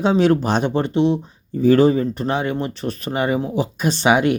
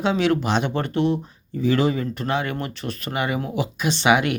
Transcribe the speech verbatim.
ఇంకా మీరు బాధపడుతూ వీడియో వింటున్నారేమో చూస్తున్నారేమో ఒక్కసారి